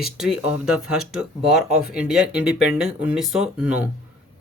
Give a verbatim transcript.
History of the first war of Indian independence उन्नीस सौ नौ।